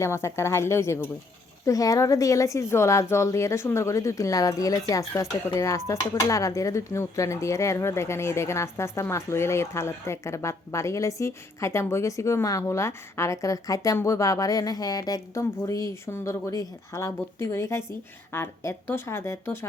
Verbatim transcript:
মাছ একটা হারলে হয়ে যাবে। তো হ্যার ওরা দিয়ে এলাছি জল, আর জল দিয়ে সুন্দর করে দুই তিন লাড়া দিয়ে এলাছি আস্তে আস্তে করে আস্তে আস্তে করে লাড়া দিয়ে দুই তিন উত্তরানি দিয়ে এর হরে দেখেন এই দেখেন আস্তে আস্তে মাছ লই এলাই থালাতে একবারে বাড়ি গেলেছি খাইতাম বই গেছি করে মা হলা আর একটা খাইতাম বই বাবারে এনে হ্যাঁ একদম ভরি সুন্দর করে থালা ভর্তি করে খাইছি। আর এত স্বাদ এত স্বাদ